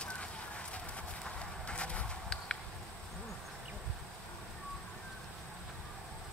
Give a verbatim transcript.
(no speech)